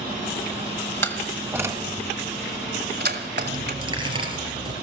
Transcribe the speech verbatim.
(no speech)